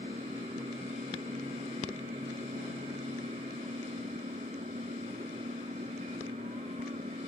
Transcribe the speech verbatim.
(no speech)